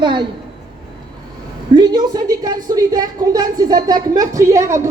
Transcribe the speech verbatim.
L'Union syndicale solidaire condamne ces attaques meurtrières à